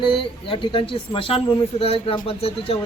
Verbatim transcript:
या ठिकाणची स्मशानभूमी सुद्धा ग्रामपंचायतीच्या